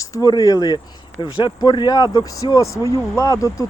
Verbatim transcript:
створили, вже порядок, все, свою владу тут